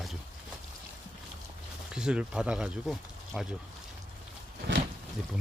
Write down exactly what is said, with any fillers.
아주 빛을 받아 가지고 아주 예쁩니다.